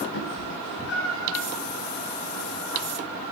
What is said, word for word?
(no speech)